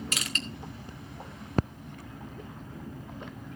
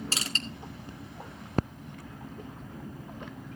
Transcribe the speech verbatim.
(no speech)